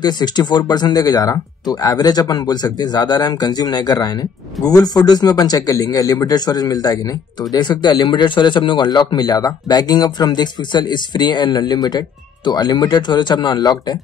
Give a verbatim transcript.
Sixty four percent देके जा रहा, तो एवरेज अपन बोल सकते हैं, ज्यादा रैम कंज्यूम नहीं कर रहा है। गूगल फोटोज में अपन चेक कर लेंगे लिमिटेड स्टोरेज मिलता है कि नहीं। तो देख सकते हैं लिमिटेड स्टोरेज अपने को अनलॉक मिला था। Banking up from this pixel is free and unlimited, तो अनलिमिटेड स्टोरेज अपना अनलॉक्ड है।